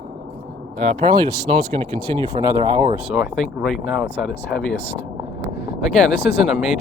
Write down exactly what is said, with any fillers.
Uh, apparently the snow is going to continue for another hour or so. I think right now it's at its heaviest. Again, this isn't a major